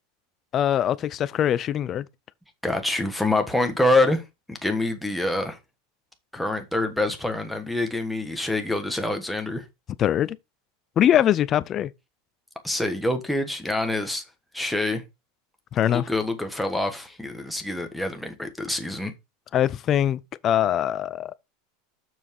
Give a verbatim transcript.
Uh, I'll take Steph Curry at shooting guard. Got you. For my point guard, give me the uh current third best player in the N B A. Give me Shai Gilgeous-Alexander. Third? What do you have as your top three? I'll say Jokic, Giannis, Shea. Fair enough. Luka, Luka fell off. He, he, he hasn't been great this season. I think uh